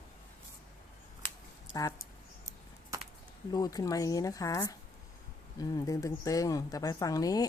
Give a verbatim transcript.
ตัดรูดขึ้นมาอย่างนี้นะคะอืมดึงตึงๆต่อไปฝั่งนี้